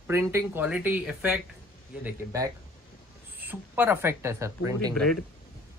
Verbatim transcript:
Printing quality effect, ये देखिए back super effect है सर प्रिंटिंग।